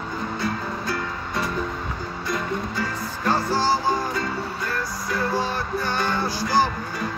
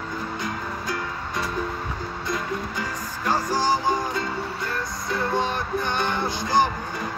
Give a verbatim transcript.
Сказала мне сегодня, что